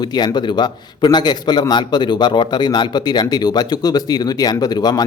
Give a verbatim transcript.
നൂറ്റി അൻപത് രൂപ, പിണ്ണാക്ക് എക്സ്പെല്ലർ നാൽപ്പത് രൂപ, റോട്ടറി നാൽപ്പത്തി രണ്ട് രൂപ, ചുക്ക് ബസ്തി ഇരുന്നൂറ്റി അൻപത് രൂപ,